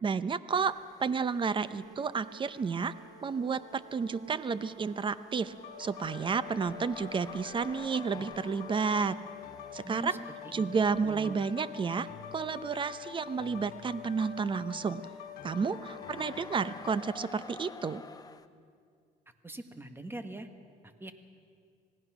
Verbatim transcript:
Banyak kok penyelenggara itu akhirnya membuat pertunjukan lebih interaktif supaya penonton juga bisa nih lebih terlibat. Hmm, Sekarang seperti juga itu. mulai banyak ya kolaborasi yang melibatkan penonton langsung. Kamu pernah dengar konsep seperti itu? Aku sih pernah dengar ya, tapi